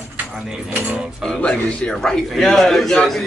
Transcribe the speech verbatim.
I need you better get shit right. Yeah, y'all